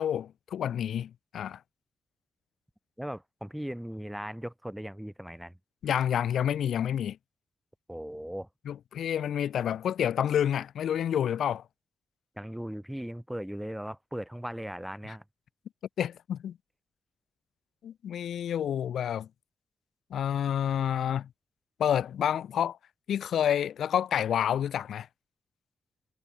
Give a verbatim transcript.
ทุกวันนี้อ่าแล้วแบบของพี่มีร้านยกทนหรือยังพี่สมัยนั้นยังยังยังไม่มียังไม่มีโอ้ยุคพี่มันมีแต่แบบก๋วยเตี๋ยวตำลึงอ่ะไม่รู้ยังอยู่หรือเปล่ายังอยู่อยู่พี่ยังเปิดอยู่เลยแบบว่าเปิดทั้งวันเลยอ่ะร้านเนี้ยก๋วยเตี๋ยวตำลึงมีอยู่แบบเอ่อเปิดบางเพราะพี่เคยแล้วก็ไก่ว้าวรู้จักไหม